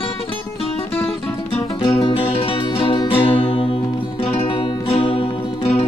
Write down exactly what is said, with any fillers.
(no speech)